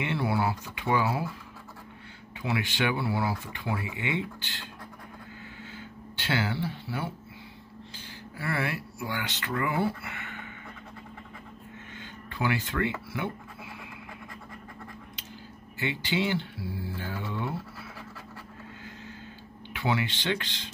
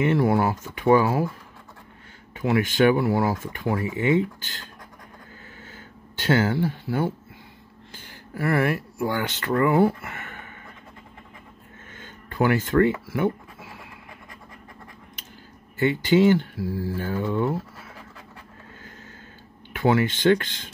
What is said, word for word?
one off the twelve, twenty-seven, one off the twenty-eight, ten, nope. Alright, last row, twenty-three, nope. eighteen, no. twenty-six,